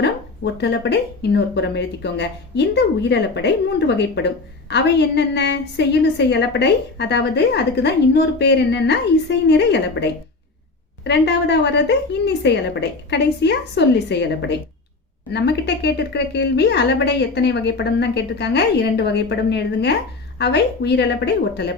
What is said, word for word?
ஒற்றளப்படை இன்னொரு புறம் எழுதிக்கோங்க. இந்த உயிரலப்படை மூன்று வகைப்படும். அவை என்னென்ன? செய்யுளிசை அலப்படை, அதாவது அதுக்குதான் இன்னொரு பேர் என்னன்னா இசை நிறை அலப்படை. ரெண்டாவதா வர்றது இன்னிசை அலப்படை, கடைசியா சொல்லிசை அலப்படை. நம்ம கிட்ட கேட்டிருக்கிற கேள்வி அலப்படை எத்தனை வகைப்படும் தான் கேட்டிருக்காங்க. இரண்டு வகைப்படும் எழுதுங்க. அவை உயிரலப்படை, ஒற்றலப்படை.